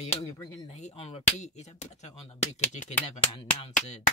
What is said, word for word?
Yo, you're bringing the heat on repeat. It's a better on the beat, cause you can never announce it.